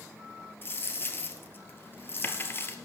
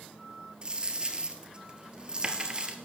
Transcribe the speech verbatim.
(no speech)